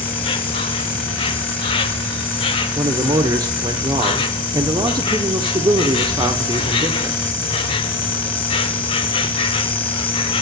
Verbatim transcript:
One of the motors went wrong, and the longitudinal stability was found to be indifferent.